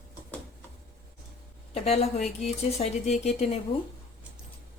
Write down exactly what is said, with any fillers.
এটা বেলা হয়ে গিয়েছে, সাইডে দিয়ে কেটে নেব।